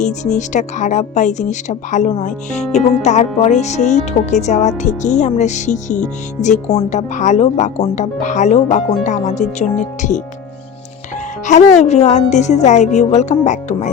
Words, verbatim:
এই জিনিসটা খারাপ বা এই জিনিসটা ভালো নয়, এবং তারপরে সেই ঠকে যাওয়া থেকেই আমরা শিখি যে কোনটা ভালো বা কোনটা ভালো বা কোনটা আমাদের জন্য ঠিক। Hello everyone, this is ivy, welcome back to my